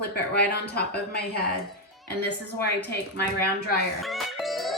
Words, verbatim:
Flip it right on top of my head. And this is where I take my round dryer.